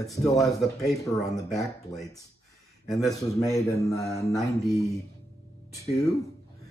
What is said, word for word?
It still has the paper on the back plates. And this was made in uh, ninety-two.